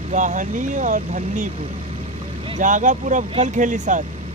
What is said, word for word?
वाहनी और धन्नीपुर, जागापुर अब कल खेली साथ।